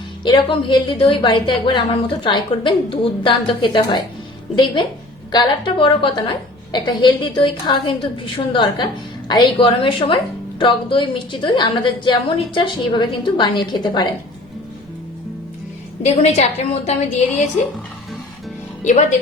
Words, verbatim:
এরকম হেলদি দই বাড়িতে একবার আমার মতো ট্রাই করবেন, দুর্দান্ত খেতে হয়। দেখবেন কালারটা বড় কথা নয়, একটা হেলদি দই খাওয়া কিন্তু ভীষণ দরকার। আর এই গরমের সময় টক দই, মিষ্টি দই আমাদের যেমন ইচ্ছা সেইভাবে কিন্তু বানিয়ে খেতে পারেন। দেখুন এই চারটের মধ্যে আমি দিয়ে দিয়েছি। এবার